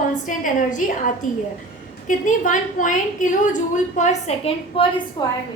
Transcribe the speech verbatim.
constant energy आती है कितनी, वन पॉइंट किलो जूल पर सेकेंड पर स्क्वायर